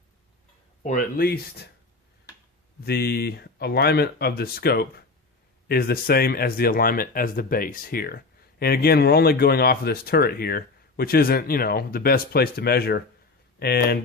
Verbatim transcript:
or at least the alignment of the scope is the same as the alignment as the base here. And again, we're only going off of this turret here, which isn't, you know, the best place to measure. And